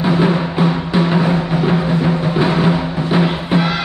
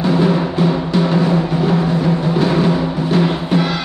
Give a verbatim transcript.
(no speech)